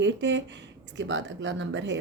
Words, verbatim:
Eight है। इसके बाद अगला नंबर है